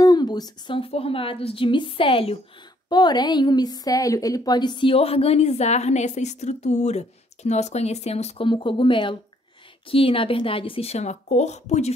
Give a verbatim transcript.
Ambos são formados de micélio, porém o micélio ele pode se organizar nessa estrutura que nós conhecemos como cogumelo, que na verdade se chama corpo de